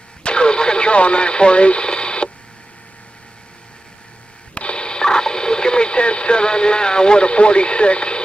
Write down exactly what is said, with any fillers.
Control nine four eight. Give me ten seven uh, with a forty-six.